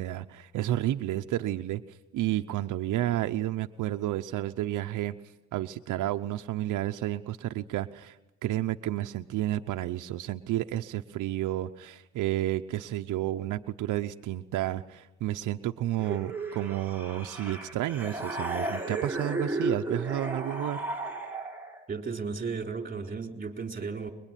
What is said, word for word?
sea, es horrible, es terrible. Y cuando había ido, me acuerdo, esa vez de viaje a visitar a unos familiares allá en Costa Rica, créeme que me sentí en el paraíso, sentir ese frío, eh, qué sé yo, una cultura distinta, me siento como, como si extraño eso, ¿sabes? ¿Te ha pasado algo así? ¿Has viajado en algún lugar? Fíjate, se me hace raro que lo menciones. Yo pensaría lo